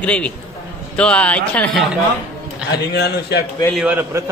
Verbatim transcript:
gravy તો આ રીંગણાનું શાક પહેલી વાર પ્રથમ